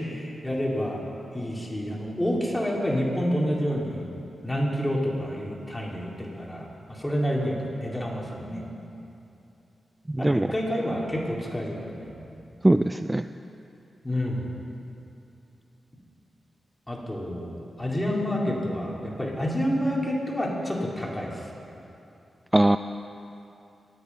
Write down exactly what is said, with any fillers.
やればいいし、あの大きさはやっぱり日本と同じように何キロとかいう単位で売ってるから、それなりに値段はするね。あれいっかい買えば結構使えるからね。そうですね。うん。あと、アジアンマーケットは、やっぱりアジアンマーケットはちょっと高いです。あ